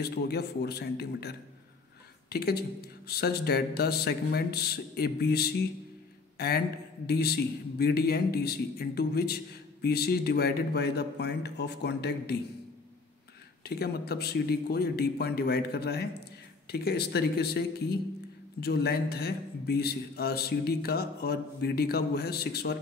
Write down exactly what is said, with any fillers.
तो हो गया फोर सेंटीमीटर। ठीक है जी। Such that the segments A B C and D C, B D and D C, into which B C is divided by the point of contact D. ठीक है, मतलब C D को ये D point divide कर रहा है। ठीक है, इस तरीके से कि जो लेंथ है बी सी सी डी का और बी डी का वो है सिक्स और